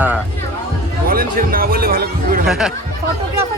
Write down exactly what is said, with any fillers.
বলেন সে না বললে ভালো করে